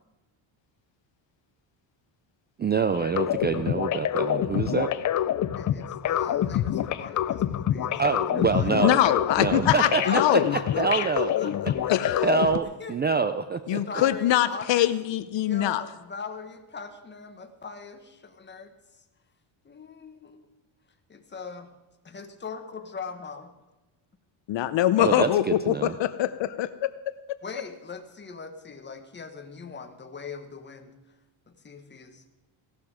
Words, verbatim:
No, I don't think I know about that one. Who is that? Oh, well, no. No, No. no. Hell no. Hell no. You could not pay me enough. Valerie Pachner, Matthias Schoenertz. Mm, It's a historical drama. Not no more. Oh, that's good to know. Wait, let's see, let's see. Like he has a new one, The Way of the Wind. Let's see if he's